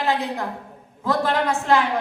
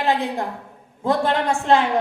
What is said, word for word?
लगेगा, बहुत बड़ा मसला है।